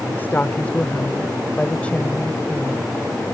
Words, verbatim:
Jockeys were hung by the chairman of the committee.